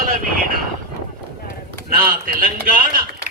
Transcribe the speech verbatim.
నా తెలంగాణ